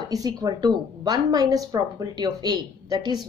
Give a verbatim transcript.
is equal to one minus probability of A, that is